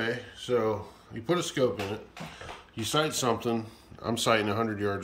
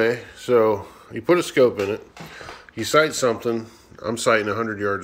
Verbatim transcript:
Okay, so you put a scope in it, you sight something. I'm sighting one hundred yards